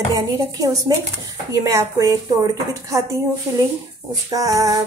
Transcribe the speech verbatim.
मैंने रखे उसमें ये मैं आपको एक तोड़ के भी दिखाती हूँ फिलिंग उसका।